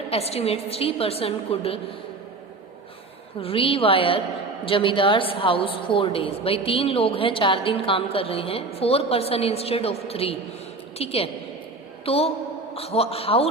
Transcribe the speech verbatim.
estimates three persons could rewire zamindars house four days. भाई तीन लोग हैं, चार दिन काम कर रहे हैं, four person instead of three, ठीक है। तो हाउ